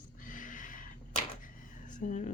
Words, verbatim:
So